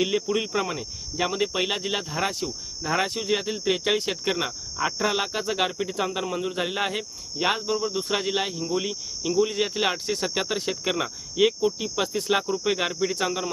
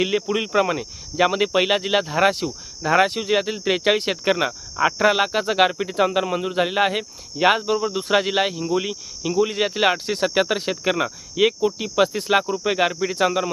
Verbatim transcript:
जिल्हे पुढील प्रमाणे, ज्यामध्ये पहिला जिल्हा धाराशिव धाराशिव जिल्ह्यातील त्रेचाळीस शेतकऱ्यांना अठरा लाखाचा गारपिटीचा अनुदान मंजूर झालेला आहे। याचबरोबर दुसरा जिल्हा आहे हिंगोली हिंगोली जिल्ह्यातील आठशे सत्याहत्तर शेतकऱ्यांना एक कोटी पस्तीस लाख रुपये गारपिटीचा अनुदान